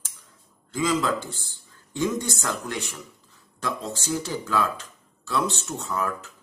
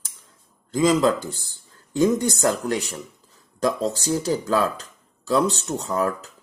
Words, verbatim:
Remember this, in this circulation, the oxygenated blood comes to heart